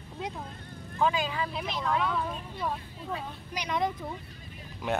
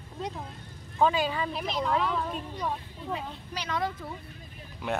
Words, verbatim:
Em biết rồi. Con này hai mẹ mẹ nó đâu? Đúng rồi. Đúng rồi. Mẹ nó đâu chú? Mẹ